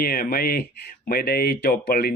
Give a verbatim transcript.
เนี่ยไม่ไม่ได้จบปริญ